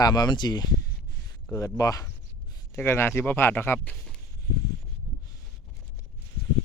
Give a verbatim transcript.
ตามมามันจีเกิดบ่แต่ก็น่าสิบ่พลาดหรอกครับ